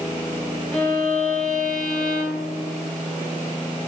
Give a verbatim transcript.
(no speech)